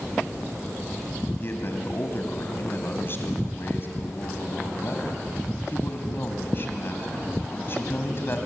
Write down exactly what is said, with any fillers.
he had been older and would have understood the ways of the world a little better, he would have known that she meant it. She turned into that